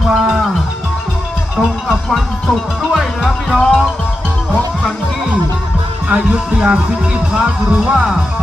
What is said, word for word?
มาตรงกับวันศุกร์ด้วยนะครับพี่น้องพบกันที่อยุธยาซิตี้พาร์คหรือว่า